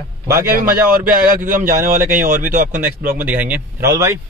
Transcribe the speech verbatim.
बाकी अभी मजा और भी आएगा क्योंकि हम जाने वाले कहीं और भी, तो आपको नेक्स्ट ब्लॉग में दिखाएंगे। राहुल भाई